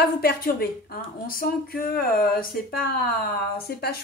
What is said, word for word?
Pas vous perturber, hein. On sent que euh, c'est pas, c'est pas